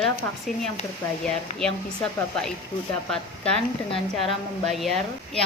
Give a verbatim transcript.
adalah vaksin yang berbayar yang bisa Bapak Ibu dapatkan dengan cara membayar yang